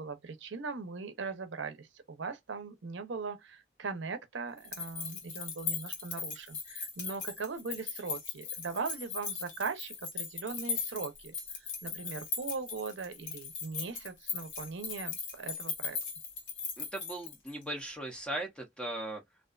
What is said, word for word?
была причина, мы разобрались. У вас там не было коннекта, а, или он был немножко нарушен. Но каковы были сроки? Давал ли вам заказчик определенные сроки? Например, полгода или месяц на выполнение этого проекта? Это был небольшой сайт, это